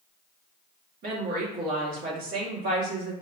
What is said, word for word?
Men were equalized by the same vices and